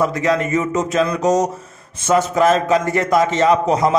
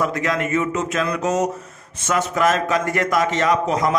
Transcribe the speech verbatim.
शब्द ज्ञान YouTube channel को सब्सक्राइब कर लीजिए ताकि आपको हमारे